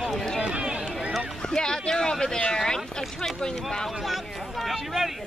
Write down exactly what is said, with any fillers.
Yeah, they're over there. I, I tried bringing them back. Yep, you ready?